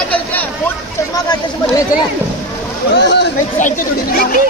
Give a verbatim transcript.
चश्मा का चश्मा